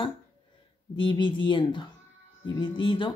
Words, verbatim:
dividiendo, dividido